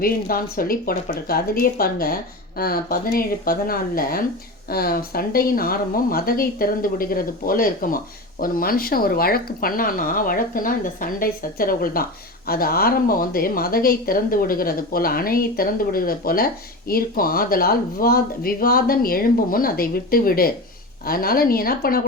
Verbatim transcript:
வீழ்ந்தான்னு சொல்லி போடப்பட்டிருக்கு. அதுலேயே பாருங்கள் பதினேழு பதினாலில் சண்டையின் ஆரம்பம் மதகை திறந்து விடுகிறது போல இருக்குமா. ஒரு மனுஷன் ஒரு வழக்கு பண்ணான்னா, வழக்குனா இந்த சண்டை சச்சரவுகள் தான், அது ஆரம்பம் வந்து மதகை திறந்து விடுகிறது போல், அணையை திறந்து விடுகிறது போல இருக்கும். ஆதலால் விவாத விவாதம் எழும்பும் முன் அதை விட்டு விடு. அதனால் நீ என்ன பண்ண